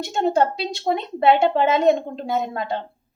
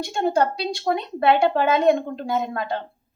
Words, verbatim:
నుంచి తను తప్పించుకొని బయటపడాలి అనుకుంటున్నారనమాట.